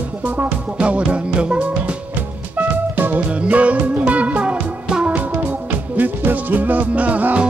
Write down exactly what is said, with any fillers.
How would I know? How would I know? If this was love now, how